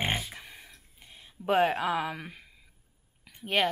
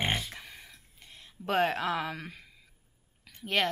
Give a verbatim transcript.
But um, yeah.